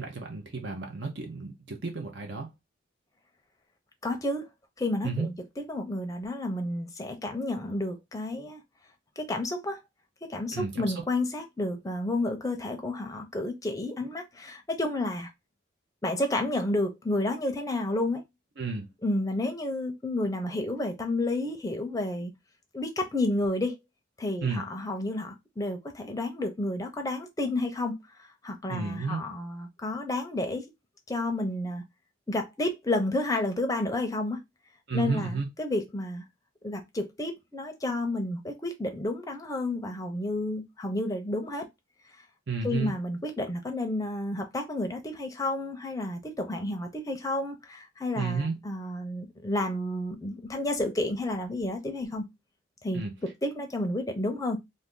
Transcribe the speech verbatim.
lại cho bạn khi mà bạn nói chuyện trực tiếp với một ai đó? Có chứ, khi mà nói Ừm hứm. chuyện trực tiếp với một người nào đó là mình sẽ cảm nhận được cái cái cảm xúc á, cái cảm xúc Ừm, cảm mình xúc. quan sát được, ờ, ngôn ngữ cơ thể của họ, cử chỉ, ánh mắt. Nói chung là bạn sẽ cảm nhận được người đó như thế nào luôn ấy. Ừm. Ừm, và nếu như người nào mà hiểu về tâm lý, hiểu về biết cách nhìn người đi, thì họ Ừm. hầu như là họ đều có thể đoán được người đó có đáng tin hay không, hoặc Ừm là hứm. họ có đáng để cho mình, ờ, gặp tiếp lần thứ hai, lần thứ ba nữa hay không á. Ừm Nên hứm, ừm là hứm. cái việc mà gặp trực tiếp nó cho mình một cái quyết định đúng đắn hơn và hầu như hầu như là đúng hết. Ừm Khi mà hưm. mình quyết định là có nên, ơ, hợp tác với người đó tiếp hay không, hay là tiếp tục hẹn hò tiếp hay không, hay Ừm là, hứm. ờ, làm tham gia sự kiện hay là làm cái gì đó tiếp hay không, thì Ừm. trực tiếp nó cho mình quyết định đúng hơn.